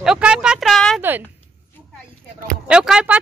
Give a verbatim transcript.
Eu caio pra trás, doido. Eu caio pra